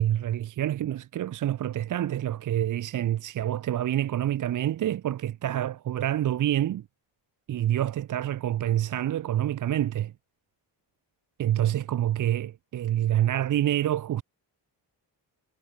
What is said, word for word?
religiones, que no- creo que son los protestantes los que dicen, si a vos te va bien económicamente es porque estás obrando bien y Dios te está recompensando económicamente. Entonces, como que el ganar dinero